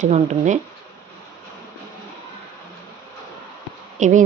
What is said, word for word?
టేస్టీగా ఉంటుంది. ఇవి